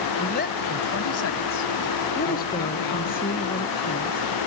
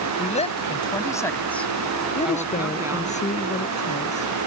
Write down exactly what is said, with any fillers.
Lift for twenty seconds. Let us go and see what it says.